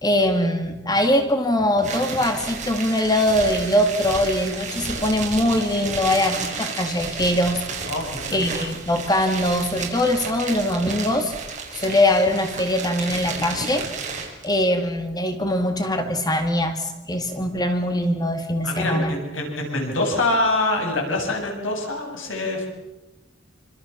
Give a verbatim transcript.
Eh, ahí hay como dos barcitos uno al lado del otro y de noche se pone muy lindo, hay artistas callejeros eh, tocando, sobre todo los sábados y los domingos suele haber una feria también en la calle eh, y hay como muchas artesanías, es un plan muy lindo de fin de Ah, mira, semana. en, en- en Mendoza, en la plaza de Mendoza, se